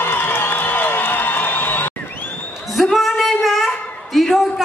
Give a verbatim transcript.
जमाने में